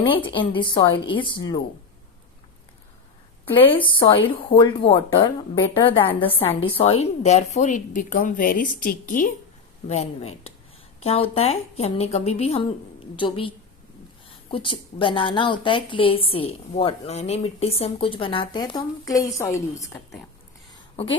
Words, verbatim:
drainage in the soil is low. Clay soil hold water better than the sandy soil, therefore it become very sticky when wet. क्या होता है कि हमने कभी भी हम जो भी कुछ बनाना होता है क्ले से, वाटर यानी मिट्टी से हम कुछ बनाते हैं तो हम क्ले सॉइल यूज करते हैं. Okay okay?